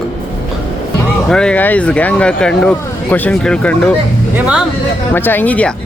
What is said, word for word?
ನೋಡಿ guys gang ಹಾಕೊಂಡು question ಕೇಳ್ಕೊಂಡು ಮಚ್ಚ ಹೆಂಗಿದ್ಯಾ